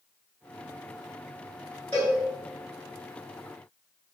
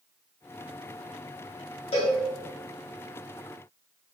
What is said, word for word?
(no speech)